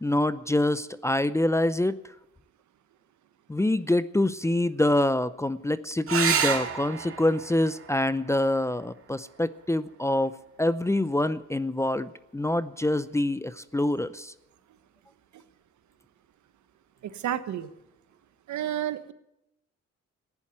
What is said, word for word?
not just idealize it. We get to see the complexity, the consequences, and the perspective of everyone involved, not just the explorers. Exactly. And